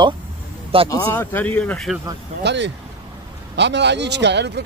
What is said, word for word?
Jo? Tak, a tady je naše značka. Tady. Máme ladnička, já jdu pro